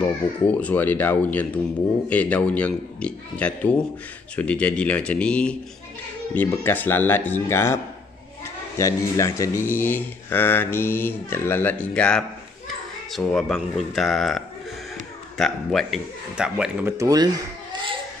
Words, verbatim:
bawah pokok. So ada daun yang tumbuh, eh daun yang jatuh. So dia jadilah macam ni. Ni bekas lalat hinggap. Jadilah macam ni. Ha ni lalat hinggap. So abang pun tak tak buat tak buat dengan betul.